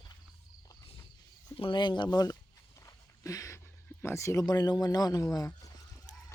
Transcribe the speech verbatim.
Mulai nggak mau masih lupa nilung mana nama